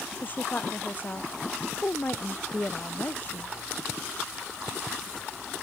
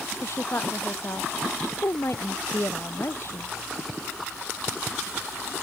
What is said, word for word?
So she thought to herself, who might be in all my shoes?